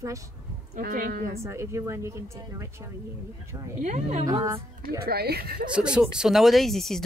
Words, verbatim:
flesh. Okay. Um, yeah. So if you want, you can take the red cherry here and you can try it. Yeah, uh, I want to try. So so so nowadays this is